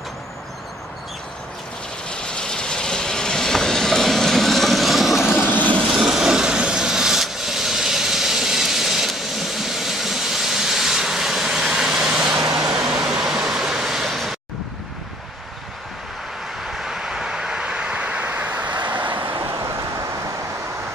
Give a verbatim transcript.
(no speech)